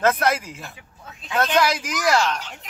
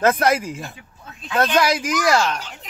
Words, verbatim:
That's the idea. That's the idea.